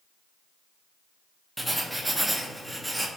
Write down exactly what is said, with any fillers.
(no speech)